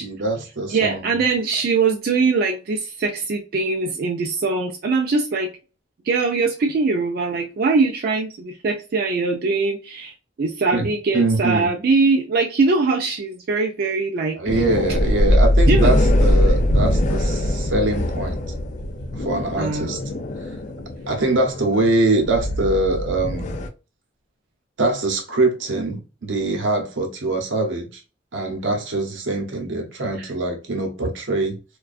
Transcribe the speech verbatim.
That's, that's yeah, song. And then she was doing like these sexy things in the songs, and I'm just like, girl, you're speaking Yoruba. Like, why are you trying to be sexy and you're doing sabi get mm-hmm. sabi? Like, you know how she's very, very like. Yeah, yeah. I think that's know. the that's the selling point for an artist. I think that's the way. That's the um. That's the scripting they had for Tiwa Savage. And that's just the same thing they're trying to, like, you know, portray